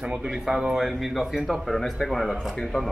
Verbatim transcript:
Hemos utilizado el mil doscientos, pero en este con el ochocientos no.